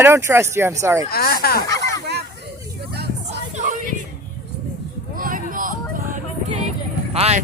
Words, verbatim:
I don't trust you, I'm sorry. Hi.